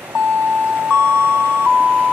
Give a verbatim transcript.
(no speech)